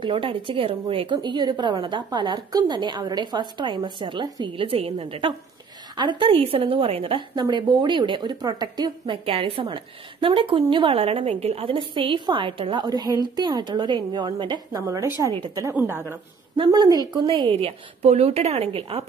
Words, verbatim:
ോട്ട് അടിച്ചു കയറുമ്പോഴേക്കും ഈ ഒരു പ്രവണത പലർക്കും തന്നെ അവരുടെ ഫസ്റ്റ് ട്രൈമസ്റ്ററിൽ ഫീൽ ചെയ്യുന്നുണ്ട് കേട്ടോ. അടുത്ത റീസൺ എന്ന് പറയുന്നത് നമ്മുടെ ബോഡിയുടെ ഒരു പ്രൊട്ടക്റ്റീവ് മെക്കാനിസം ആണ്. നമ്മുടെ കുഞ്ഞു വളരണമെങ്കിൽ അതിന് സേഫ് ആയിട്ടുള്ള ഒരു ഹെൽത്തി ആയിട്ടുള്ള ഒരു എൻവയോൺമെന്റ് നമ്മളുടെ ശരീരത്തിൽ ഉണ്ടാകണം. നമ്മൾ നിൽക്കുന്ന ഏരിയ പൊല്യൂട്ടഡ് ആണെങ്കിൽ ആ